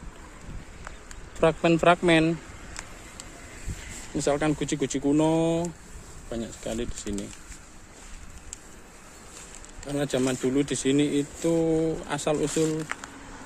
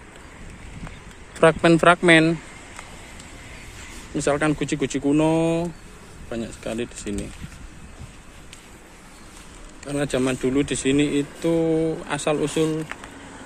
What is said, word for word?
fragmen-fragmen. Misalkan guci-guci kuno banyak sekali di sini. Karena zaman dulu di sini itu asal usul